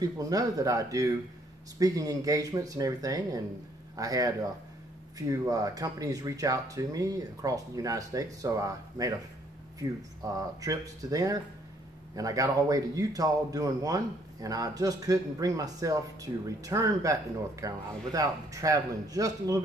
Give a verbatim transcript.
people know that I do speaking engagements and everything, and I had a few uh, companies reach out to me across the United States, so I made a few uh, trips to there, and I got all the way to Utah doing one, and I just couldn't bring myself to return back to North Carolina without traveling just a little bit